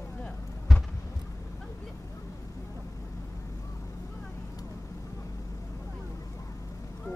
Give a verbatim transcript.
(no speech)